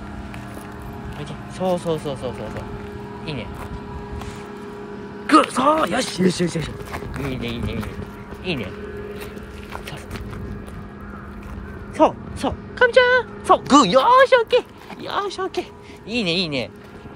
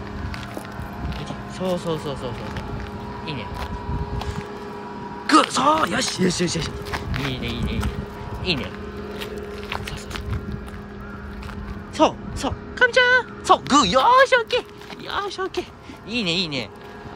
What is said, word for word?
そうそうそうそうそうそう。いいね。グッ、そう、よしよしよしよし。いいねいいねいいね。いいね。そうそうそうそう、かみちゃん、そう、グー、よーし、オッケー、よーし、オッケー。いいねいいね。